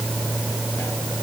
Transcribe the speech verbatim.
(no speech)